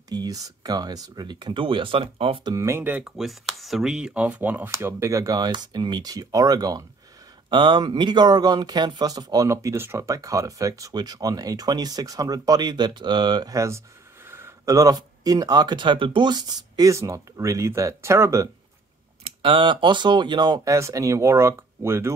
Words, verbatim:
these guys really can do. We are starting off the main deck with three of one of your bigger guys in Meteoragon. Um, Meteoragon can first of all not be destroyed by card effects, which on a twenty-six hundred body that uh, has a lot of in-archetypal boosts is not really that terrible. Uh, also, you know, as any Warrock will do,